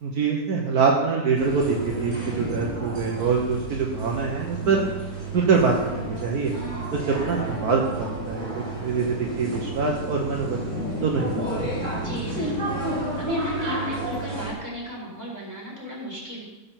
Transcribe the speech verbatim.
जी, अपने हालात में ना लीडर को देखिए टीम के जो दर्द हो गए और जो उसकी जो भावनाएँ हैं, उस पर खुलकर बातचीत करनी चाहिए। तो जब ना संवाद अच्छा होता है, तो धीरे-धीरे देखिए विश्वास और मनोबल दोनों ही बढ़ते हैं। जी, ज़रूर। कभी-कभी टीम में खुलकर बात करने का माहौल बनाना थोड़ा मुश्किल है।